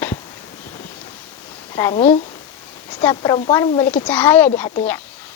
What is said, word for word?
Rani, setiap perempuan memiliki cahaya di hatinya.